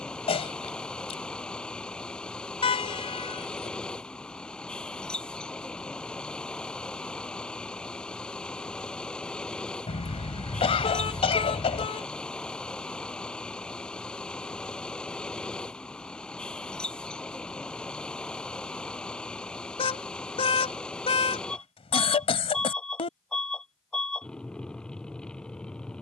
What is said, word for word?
(no speech)